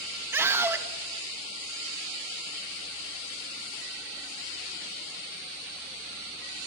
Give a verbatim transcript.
(no speech)